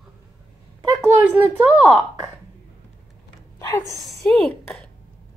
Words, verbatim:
That glows in the dark. That's sick.